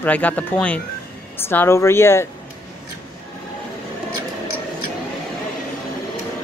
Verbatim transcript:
But I got the point. It's not over yet.